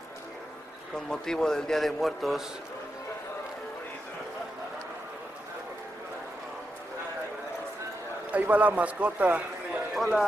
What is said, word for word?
con motivo del Día de Muertos. Ahí va la mascota. Hola.